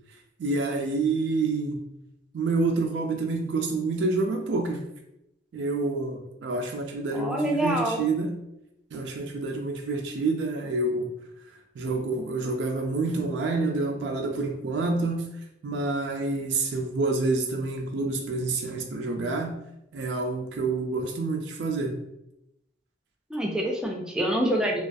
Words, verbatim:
E aí, o meu outro hobby também que eu gosto muito é jogar poker. Eu, eu acho uma atividade Ó, muito legal. divertida. Eu acho uma atividade muito divertida. Eu jogo, eu jogava muito online, eu dei uma parada por enquanto, mas eu vou às vezes também em clubes presenciais para jogar. É algo que eu gosto muito de fazer. Ah, interessante. Eu não jogaria.